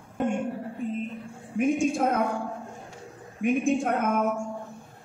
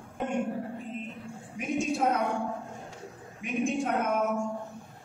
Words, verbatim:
Many things are out. Many things are out.